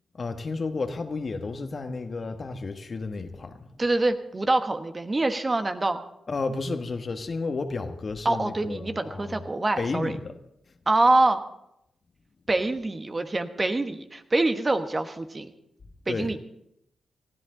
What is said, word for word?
呃，听说过，它不也都是在那个大学区的那一块儿吗？对对对，五道口那边，你也是吗？难道？呃，不是不是不是，是因为我表哥哦哦，对你是那个你本科在国外，sorry。北理的。哦，北理，我天，北理，北理就在我们学校附近，北京对理。